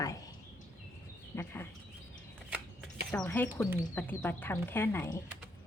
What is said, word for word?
ไปนะคะต่อให้คุณปฏิบัติธรรมแค่ไหน